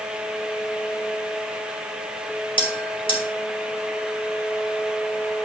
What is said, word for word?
(no speech)